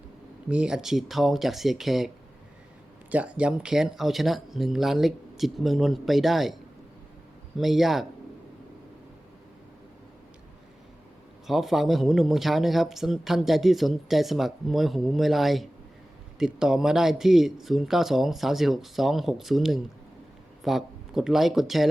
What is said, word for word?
มีอัดฉีดทองจากเสียแขกจะย้ำแค้นเอาชนะหนึ่งล้านเล็กจิตเมืองนนท์ไปได้ไม่ยากขอฝากมวยหูหนุ่มเมืองช้างนะครับท่านใจที่สนใจสมัครมวยหูมวยลายติดต่อมาได้ที่ศูนย์ เก้า สอง สาม สี่ หก สอง หก ศูนย์ หนึ่งฝากกดไลค์กดแชร์